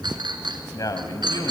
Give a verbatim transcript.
Now, in